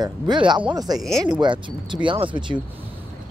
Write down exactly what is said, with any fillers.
Really, I want to say anywhere, to, to be honest with you.